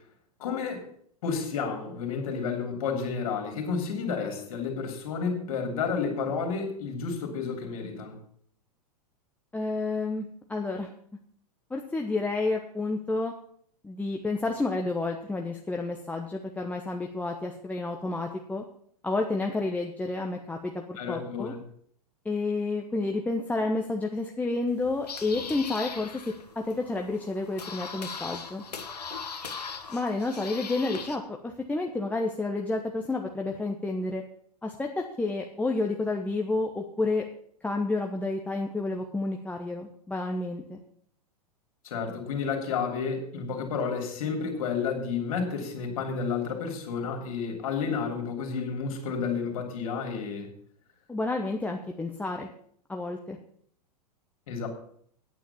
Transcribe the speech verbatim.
Come possiamo, ovviamente a livello un po' generale, che consigli daresti alle persone per dare alle parole il giusto peso che meritano? Ehm, allora, forse direi appunto di pensarci magari due volte prima di scrivere un messaggio, perché ormai siamo abituati a scrivere in automatico, a volte neanche a rileggere, a me capita Hai purtroppo. ragione. Ehm, quindi ripensare al messaggio che stai scrivendo e pensare forse se a te piacerebbe ricevere quel determinato messaggio. Magari, non lo so, rileggendolo dici: "Ah, po effettivamente magari se lo legge l'altra persona potrebbe fraintendere. Aspetta che o glielo dico dal vivo oppure cambio la modalità in cui volevo comunicarglielo", banalmente. Certo, quindi la chiave, in poche parole, è sempre quella di mettersi nei panni dell'altra persona e allenare un po' così il muscolo dell'empatia e O banalmente anche pensare, a volte. esa